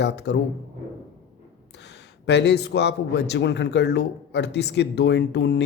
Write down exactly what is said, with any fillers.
याद करो। पहले इसको आप वज्र गुणनखंड कर लो, अड़तीस के दो इंटू उन्नीस